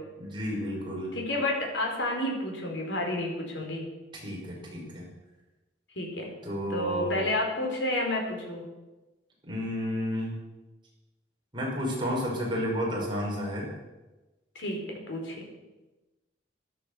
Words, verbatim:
जी, बिल्कुल। ठीक है, बट आसान ही पूछूंगी, भारी नहीं पूछूंगी। ठीक है, ठीक है। ठीक है। तो तो पहले आप पूछ रहे हैं या मैं पूछूं? हम्म, मैं पूछता हूँ सबसे पहले, बहुत आसान सा है। ठीक है, पूछिए।